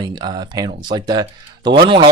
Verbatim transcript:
uh, panels. Like the the one where all